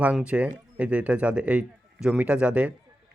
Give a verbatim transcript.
ভাঙছে, এই যে এটা যাদের, এই জমিটা যাদের